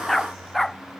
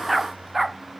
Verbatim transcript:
(no speech)